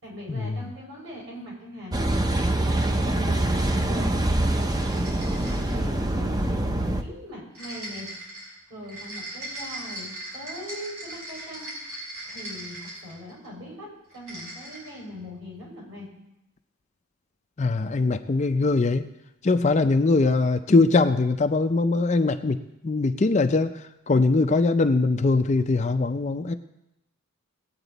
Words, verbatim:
Đặc biệt là trong cái vấn đề ăn mặc chẳng hạn. Cái mặt này nè, rồi còn mặt cái dài tới cái mắt cái răng thì thật sự là rất là bí bách trong những cái ngày mà mùa hè nóng nực này. À, anh mặc cũng ngây ngơ vậy chứ không phải là những người à, chưa chồng thì người ta mới, mới, mới ăn mặc bịt bịt kín lại chứ, còn những người có gia đình bình thường thì thì họ vẫn vẫn